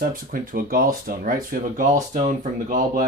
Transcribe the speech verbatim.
subsequent to a gallstone, right? So we have a gallstone from the gallbladder